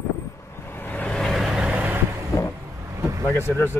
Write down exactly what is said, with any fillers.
Like I said, there's a